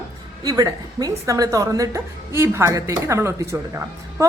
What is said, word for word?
ഇവിടെ മീൻസ് നമ്മൾ തുറന്നിട്ട് ഈ ഭാഗത്തേക്ക് നമ്മൾ ഒട്ടിച്ചു കൊടുക്കണം. അപ്പോൾ